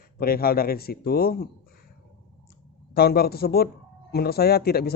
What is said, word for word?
Perihal dari situ, tahun baru tersebut menurut saya tidak bisa